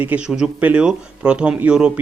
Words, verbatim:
থেকে সুযোগ পেলেও প্রথম ইউরোপীয়